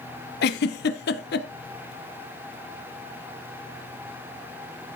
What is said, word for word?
(no speech)